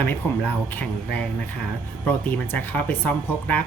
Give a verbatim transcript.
ทำให้ผมเราแข็งแรงนะคะโปรตีนมันจะเข้าไปซ่อมพวกราก